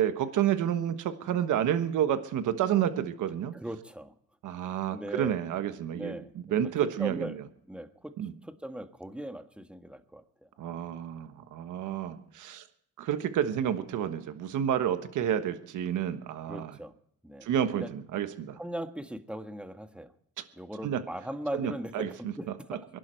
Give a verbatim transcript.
예 걱정해 주는 척하는데 아닌 것 같으면 더 짜증 날 때도 있거든요. 그렇죠. 아 그러네. 네. 알겠습니다. 이게 네. 그래서 멘트가 초점을 중요하겠네요. 네 코 음. 초점을 거기에 맞추시는 게 나을 것 같아요. 아. 아. 그렇게까지 생각 못 해 봤네요. 제가 무슨 말을 어떻게 해야 될지는 아 그렇죠. 네. 중요한 그냥 포인트입니다. 알겠습니다. 천냥빚이 있다고 생각을 하세요. 요거를 천냥 말 한마디로 천냥 내가 알겠습니다. 갚겠다.